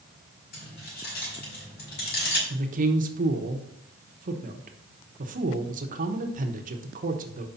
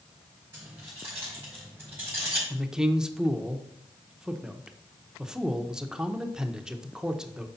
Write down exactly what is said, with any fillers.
In the King's Fool, footnote, a fool was a common appendage of the courts of the